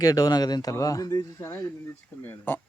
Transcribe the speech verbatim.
Down ಆಗದೆ ಅಂತಲ್ವಾ?